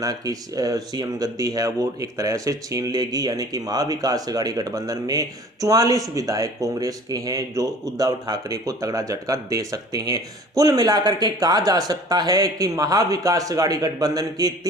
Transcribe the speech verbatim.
की सीएम गद्दी है वो एक तरह से छीन लेगी, यानी कि महाविकास अघाड़ी गठबंधन में चौवालीस विधायक कांग्रेस के हैं जो उद्धव ठाकरे को तगड़ा झटका दे सकते हैं। कुल मिलाकर के कहा जा सकता है कि महाविकास अघाड़ी गठबंधन की